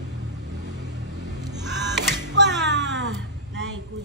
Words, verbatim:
Wow. Này,